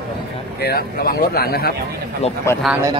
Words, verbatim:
โอเคครับระวังรถหลังนะครับหลบเปิดทางเลยนะ